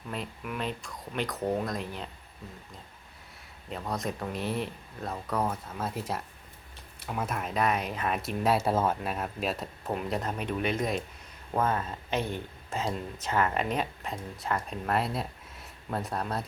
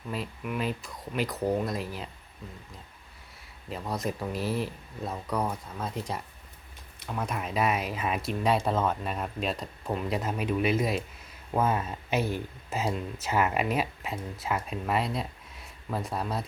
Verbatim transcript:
ไม่ไม่ไม่โค้งอะไรเงี้ยเนี่ยเดี๋ยวพอเสร็จตรงนี้เราก็สามารถที่จะเอามาถ่ายได้หากินได้ตลอดนะครับเดี๋ยวผมจะทำให้ดูเรื่อยๆว่าไอ้แผ่นฉากอันเนี้ยแผ่นฉากแผ่นไม้เนี่ยมันสามารถ